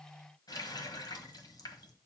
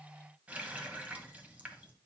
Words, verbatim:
(no speech)